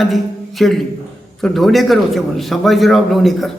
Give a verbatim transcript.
खेळली तर ढोणेकर होते म्हणून संभाजीराव ढोणेकर